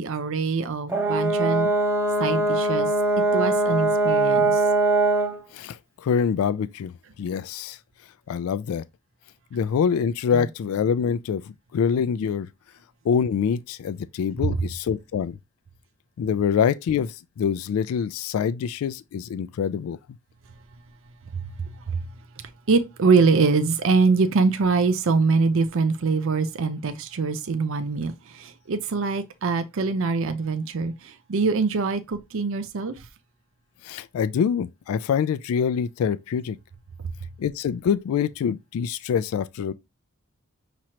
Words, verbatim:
array of Banchan side dishes. It was an experience. Korean barbecue. Yes, I love that. The whole interactive element of grilling your own meat at the table is so fun. The variety of those little side dishes is incredible. It really is, and you can try so many different flavors and textures in one meal. It's like a culinary adventure. Do you enjoy cooking yourself? I do. I find it really therapeutic. It's a good way to de stress after